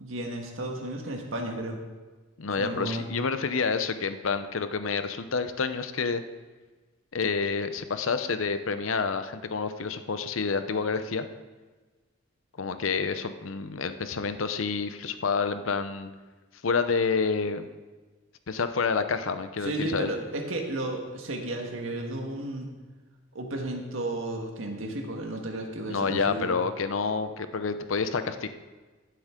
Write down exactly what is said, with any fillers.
y en Estados Unidos que en España, creo. No, Si ya, pero sí, yo no. me refería a eso, que en plan, que lo que me resulta extraño es que eh, se pasase de premiar a gente como los filósofos así de antigua Grecia, como que eso, mm, el pensamiento así filosofal, en plan, fuera de pensar fuera de la caja, me quiero Sí, decir, sí, ¿sabes? pero es que lo se quiere, se quiere de un, un pensamiento científico, ¿eh? No te creas que voy a No, ser ya, así. pero que no, que porque te podía estar castigado.